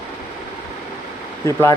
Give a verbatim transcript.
ఈ ప్లాట్